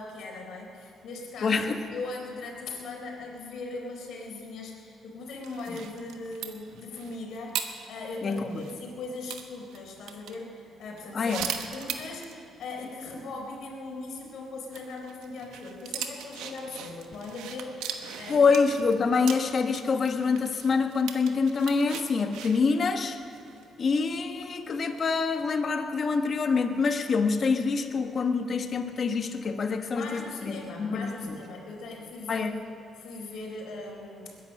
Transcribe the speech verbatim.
que era, não é? Neste caso, eu ando durante a semana a ver umas sériezinhas, porque eu tenho memória de, de formiga, uh, eu tenho é assim coisas curtas, estás a ver? Uh, portanto, ah, é? Curtas uh, e que rebobinem no início para eu conseguir lembrar de família aquilo. Depois eu posso continuar assim, não é? Pois, eu também as séries que eu vejo durante a semana, quando tenho tempo, também é assim, é pequeninas e que dê para lembrar o que deu anteriormente. Mas filmes, tens visto, quando tens tempo, tens visto o quê? Quais é que são as tuas preferidas? Ah, eu tenho, fui, ah, é? fui ver